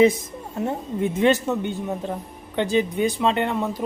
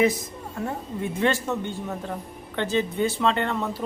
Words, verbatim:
દ્વેષ અને વિદ્વેષનો બીજ મંત્ર કે જે દ્વેષ માટેના મંત્રો